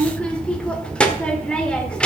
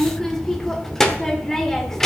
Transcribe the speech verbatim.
Because peacock don't lay eggs.